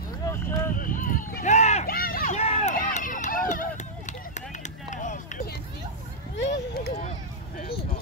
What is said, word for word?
Yeah! Yeah!